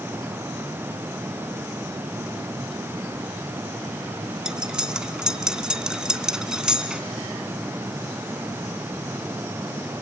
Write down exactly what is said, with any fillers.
(no speech)